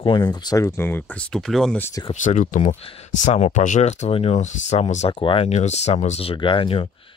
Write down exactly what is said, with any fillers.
склонен к абсолютному к иступленности, к абсолютному самопожертвованию, самозакланию, самозажиганию.